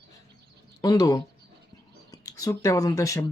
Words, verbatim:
ಒಂದು ಸೂಕ್ತವಾದಂಥ ಶಬ್ದ